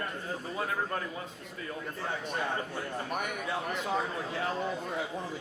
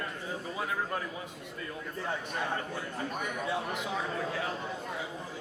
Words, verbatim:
The one everybody wants to steal. Yeah, I was talking to a gal over at one of the